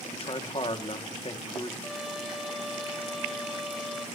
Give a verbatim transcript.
Tried hard not to think through.